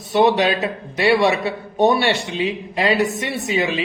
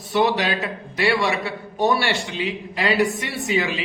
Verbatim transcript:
so that they work honestly and sincerely